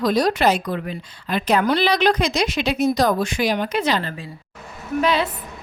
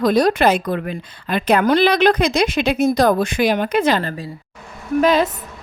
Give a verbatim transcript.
হলেও ট্রাই করবেন আর কেমন লাগলো খেতে সেটা কিন্তু অবশ্যই আমাকে জানাবেন। ব্যাস।